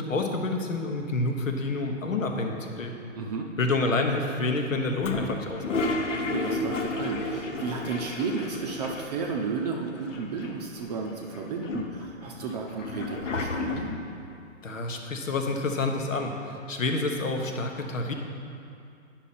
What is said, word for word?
ausgebildet sind und genug verdienen, um unabhängig zu leben. Mhm. Bildung allein hilft wenig, wenn der Lohn einfach nicht ausreicht. Wie hat denn Schweden es geschafft, faire Löhne und guten Bildungszugang zu verbinden? Hast du da konkrete Beispiele? Da sprichst du was Interessantes an. Schweden setzt auf starke Tarife.